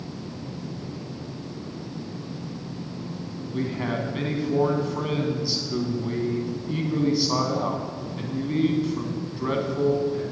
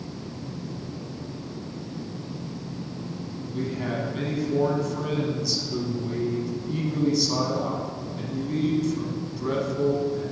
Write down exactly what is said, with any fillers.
We had many foreign friends whom we eagerly sought out and relieved from dreadful